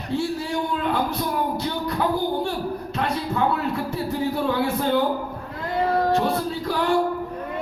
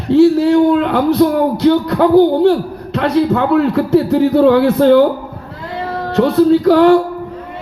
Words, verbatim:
이 내용을 암송하고 기억하고 오면 다시 밥을 그때 드리도록 하겠어요. 좋습니까?